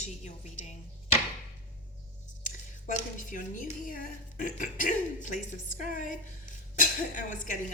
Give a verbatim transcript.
appreciate your reading. Welcome if you're new here. Please subscribe. I was getting